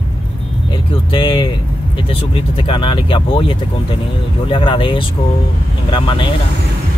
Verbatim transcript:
el que usted esté suscrito a este canal y que apoye este contenido. Yo le agradezco en gran manera.